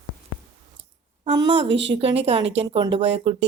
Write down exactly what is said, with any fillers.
അമ്മ വിഷുക്കണി കാണിക്കാൻ കൊണ്ടുപോയ കുട്ടി